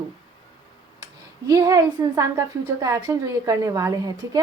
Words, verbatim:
ये है इस इंसान का फ्यूचर का एक्शन जो ये करने वाले हैं, ठीक है।